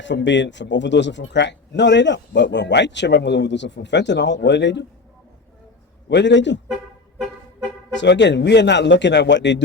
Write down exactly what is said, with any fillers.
from being from overdosing from crack? No, they don't. But when white children was overdosing from fentanyl, what did they do? What did they do? So again, we are not looking at what they do.